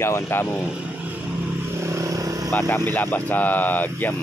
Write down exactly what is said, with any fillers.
Kawan tamu. Batam bilabas sa jam.